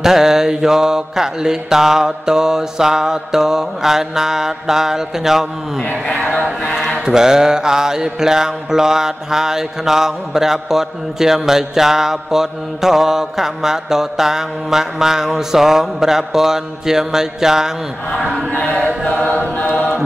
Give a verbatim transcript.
thế vô khả lý tao tô sao tôn ai na đài cái nhom về ai plang plot hai khong bè bột chiêm mây cha bột thô kham ma tô tang ma mang xóm bè bột chiêm mây chang